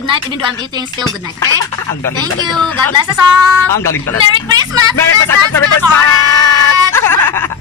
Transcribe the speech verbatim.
Good night, even though I'm eating, still good night, okay? Thank talaga. you. God bless us all. Ang galing talaga. Merry Christmas! Merry Christmas! Merry Christmas!